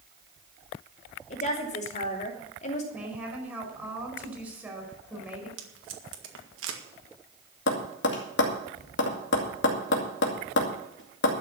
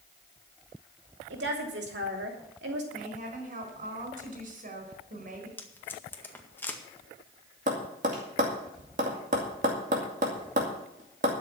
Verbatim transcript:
It does exist, however, and was may heaven help all to do so who may be.